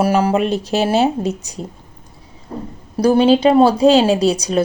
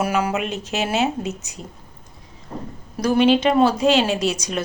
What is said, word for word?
Phone নম্বর লিখে এনে দিচ্ছি। দু মিনিটের মধ্যে এনে দিয়েছিল।